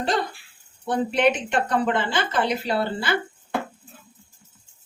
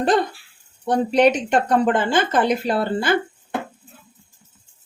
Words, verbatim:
ಒಂದು ಪ್ಲೇಟಿಗೆ ತಕ್ಕೊಂಬಿಡೋಣ ಕಾಲಿಫ್ಲವರ್ನ.